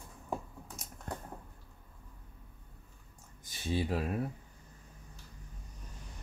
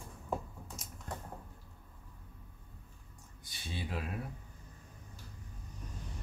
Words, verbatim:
시를